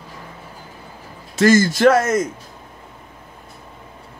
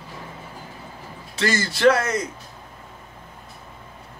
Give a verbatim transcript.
D J.